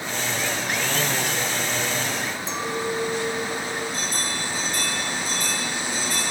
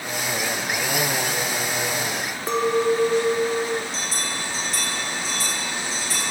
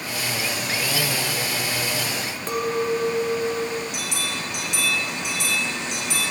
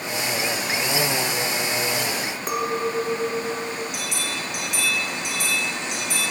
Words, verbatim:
(no speech)